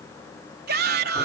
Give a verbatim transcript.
Got him!